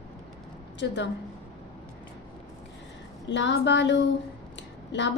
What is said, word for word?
చూద్దాం. లాభాలు లాభ